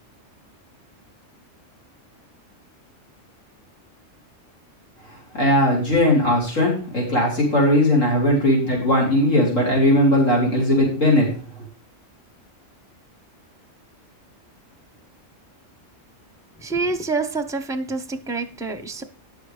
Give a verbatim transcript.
Uh, Jane Austen, a classic for a reason. I haven't read that one in years, but I remember loving Elizabeth Bennet. She is just such a fantastic character. So